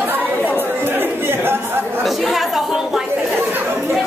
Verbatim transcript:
She has a whole life ahead.